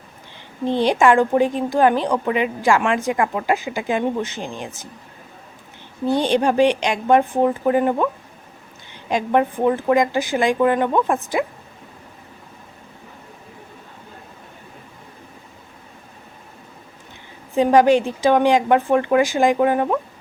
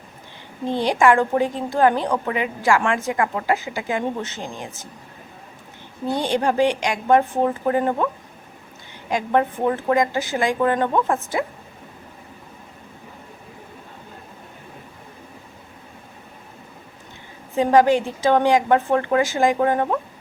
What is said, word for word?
নিয়ে তার উপরে কিন্তু আমি ওপরের জামার যে কাপড়টা সেটাকে আমি বসিয়ে নিয়েছি। নিয়ে এভাবে একবার ফোল্ড করে নেব, একবার ফোল্ড করে একটা সেলাই করে নেব ফার্স্টে। সেমভাবে এই দিকটাও আমি একবার ফোল্ড করে সেলাই করে নেব।